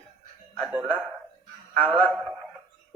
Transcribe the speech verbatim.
adalah alat